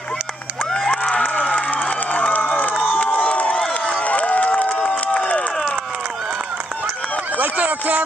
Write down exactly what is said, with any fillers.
Right there, Cam.